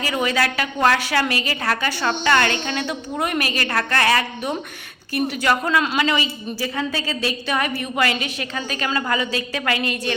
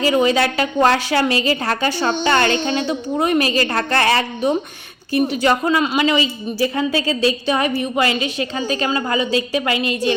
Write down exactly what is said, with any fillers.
আগের ওয়েদারটা কুয়াশা মেঘে ঢাকা সবটা, আর এখানে তো পুরোই মেঘে ঢাকা একদম। কিন্তু যখন মানে ওই যেখান থেকে দেখতে হয় ভিউ পয়েন্টে, সেখান থেকে আমরা ভালো দেখতে পাইনি। এই যে